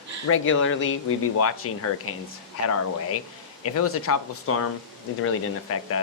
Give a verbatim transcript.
Regularly, we'd be watching hurricanes head our way. If it was a tropical storm, it really didn't affect us.